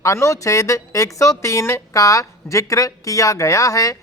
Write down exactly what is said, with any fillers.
अनुच्छेद एक सौ तीन का जिक्र किया गया है।